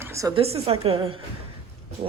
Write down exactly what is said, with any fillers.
So this is like a